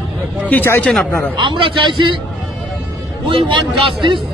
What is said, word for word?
কি চাইছেন আপনারা? আমরা চাইছি উই ওয়ান্ট জাস্টিস।